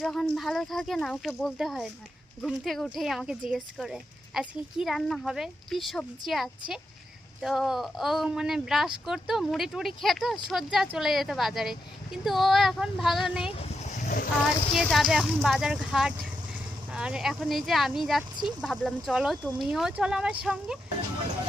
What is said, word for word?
যখন ভালো থাকে না ওকে বলতে হয় না, ঘুম থেকে উঠেই আমাকে জিজ্ঞেস করে আজকে কি রান্না হবে, কি সবজি আছে। তো ও মানে ব্রাশ করতো, মুড়ি টুড়ি খেত, সোজা চলে যেত বাজারে। কিন্তু ও এখন ভালো নেই, আর কে যাবে এখন বাজার ঘাট। আর এখন এই যে আমি যাচ্ছি, ভাবলাম চলো তুমিও চলো আমার সঙ্গে।